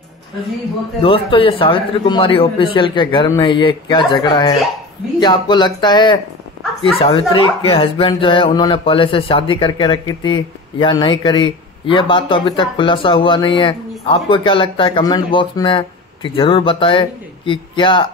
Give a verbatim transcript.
दोस्तों ये सावित्री कुमारी ऑफिशियल के घर में ये क्या झगड़ा है? क्या आपको लगता है कि सावित्री के हस्बैंड जो है उन्होंने पहले से शादी करके रखी थी या नहीं करी? ये बात तो अभी तक खुलासा हुआ नहीं है। आपको क्या लगता है? कमेंट बॉक्स में जरूर बताएं कि क्या